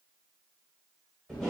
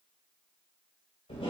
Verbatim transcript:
(no speech)